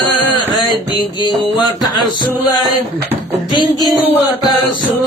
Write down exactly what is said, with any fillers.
Dingin watak sulai, dingin watak sulai.